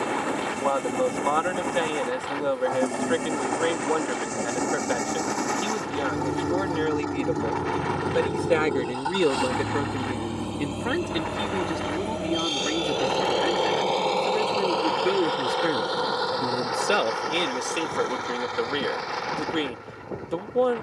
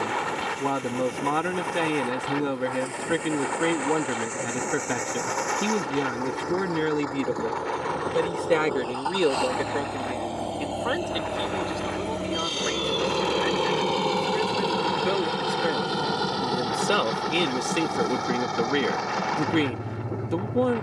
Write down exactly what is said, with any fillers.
while the most modern of Dianas hung over him, stricken with great wonderment at his perfection. He was young, extraordinarily beautiful, but he staggered and reeled like a broken man. In front and feeling just a little beyond the range of his vision, he would go with Miss Fairmont, who himself and Miss Seyfried would bring up the rear. The green, the one